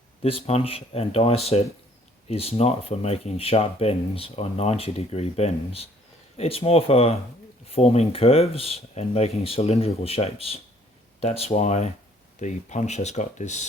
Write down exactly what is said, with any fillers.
This punch and die set is not for making sharp bends or ninety degree bends. It's more for forming curves and making cylindrical shapes. That's why the punch has got this